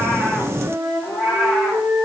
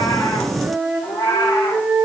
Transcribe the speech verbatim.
(no speech)